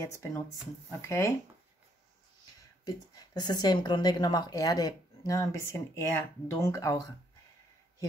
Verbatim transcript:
jetzt benutzen, okay? Das ist ja im Grunde genommen auch Erde, ne? Ein bisschen Erdung auch. Hier